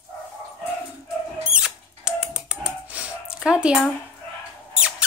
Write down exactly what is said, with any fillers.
Katja.